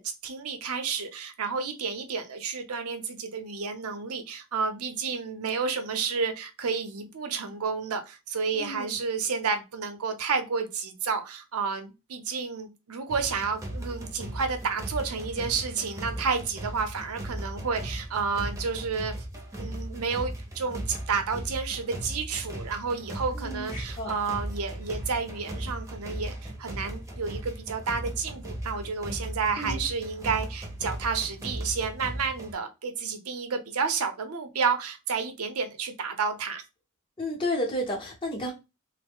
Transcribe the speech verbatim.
听力开始，然后一点一点地去锻炼自己的语言能力。啊，毕竟没有什么是可以一步成功的，所以还嗯。是现在不能够太过急躁。啊，毕竟如果想要，嗯，尽快地达做成一件事情，那太急的话反而可能会，呃，就是，嗯，没有这种打到坚实的基础，然后以后可能，嗯，是的。呃，也也在语言上可能也很难有一个比较大的进步。那我觉得我现在还嗯。是应该脚踏实地，先慢慢地给自己定一个比较小的目标，再一点点地去达到它。嗯，对的对的。那你刚